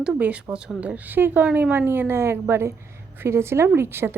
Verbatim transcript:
কিন্তু বেশ পছন্দের, সেই কারণেই মানিয়ে নেয় একবারে। ফিরেছিলাম রিক্সাতে